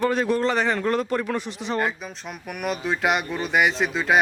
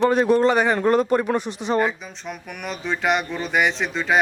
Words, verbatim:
যে গরুগুলো দেখেন, গরুগুলো তো পরিপূর্ণ সুস্থ সবল, একদম সম্পূর্ণ। দুইটা গরু দিয়েছি, দুইটাই